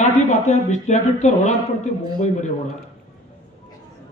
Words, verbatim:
मराठी विद्यापीठ तर होणार, पण ते मुंबईमध्ये होणार.